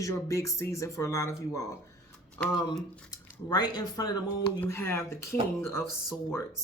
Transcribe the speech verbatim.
Your big season for a lot of you all. Um, right in front of the moon, you have the King of Swords.